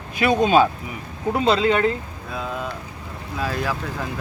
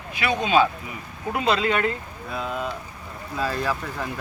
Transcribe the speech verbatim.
शिवकुमार कुठून भरली गाडी? नाही आपल्या